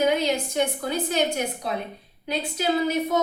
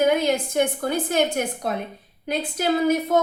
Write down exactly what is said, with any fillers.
Yes చేసుకొని save చేసుకోవాలి. Next ఏముంది, ఫోర్